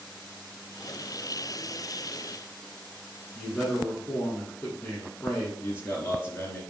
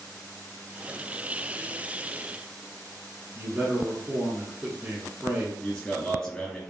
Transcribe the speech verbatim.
You better reform and quit being afraid. He's got lots of ammunition.